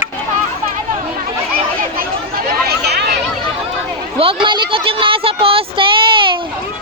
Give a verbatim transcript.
Huwag malikot yung nasa poste.